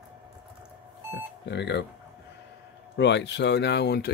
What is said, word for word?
There we go. Right, so now I want to